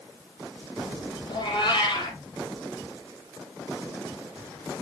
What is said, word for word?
(no speech)